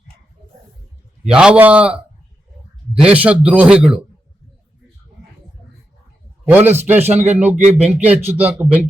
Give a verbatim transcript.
ಯಾವ ದೇಶದ್ರೋಹಿಗಳು ಪೊಲೀಸ್ ಸ್ಟೇಷನ್ಗೆ ನುಗ್ಗಿ ಬೆಂಕಿ ಹಚ್ಚುತ್ತ ಬೆಂಕಿ